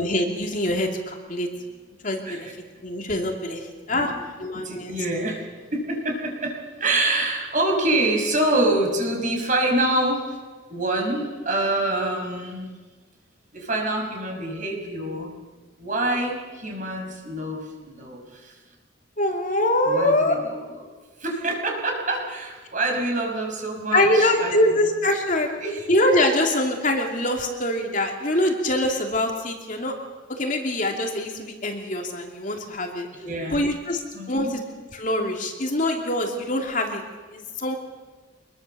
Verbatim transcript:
head, using your head to calculate which one is benefiting, which one is not benefit. Ah, human beings. Yeah. Okay, so to the final one, um, the final human behavior. Why humans love love? Why do we love love? Why do we love love so much? I love this discussion. You know, there are just some kind of love story that you're not jealous about it. You're not okay. Maybe you're just a little bit envious and you want to have it, Yeah. but you just want it to flourish. It's not yours. You don't have it. It's some